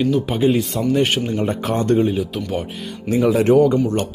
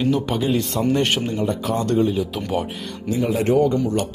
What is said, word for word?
ഇന്നു പകൽ ഈ സന്ദേശം നിങ്ങളുടെ കാതുകളിലെത്തുമ്പോൾ നിങ്ങളുടെ രോഗമുള്ള